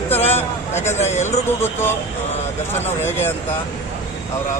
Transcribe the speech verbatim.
ಥರ ಯಾಕಂದರೆ ಎಲ್ರಿಗೂ ಗೊತ್ತು ದರ್ಶನ್ ಅವ್ರು ಹೇಗೆ ಅಂತ. ಅವರ